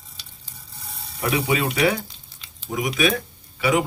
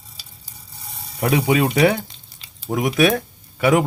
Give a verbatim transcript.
கடுகு பொரி விட்டு ஒரு குத்து கருவேப்பிலை